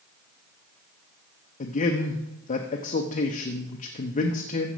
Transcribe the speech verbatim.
Again that exaltation which convinced him